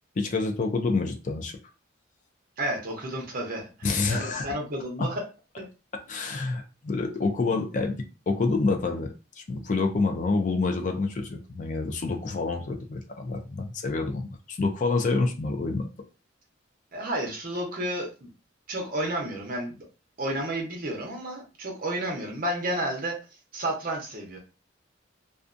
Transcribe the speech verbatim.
Hiç gazete okudun mu cidden açıp? Evet okudum tabii. Sen, sen okudun mu? Böyle okuma, yani bir- okudum da tabii. Şimdi full okumadım ama bulmacalarını çözüyordum. Ben genelde sudoku falan okuyordum böyle aralarında. Seviyordum onları. Sudoku falan seviyor musun bunları oyunlarda? E, Hayır, Sudoku'yu çok oynamıyorum. Yani oynamayı biliyorum ama çok oynamıyorum. Ben genelde satranç seviyorum.